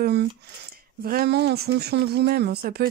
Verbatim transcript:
euh, vraiment en fonction de vous-même. Ça peut être